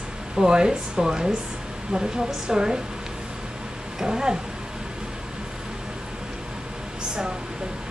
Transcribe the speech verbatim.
Boys, boys, let her tell the story. Go ahead. So, the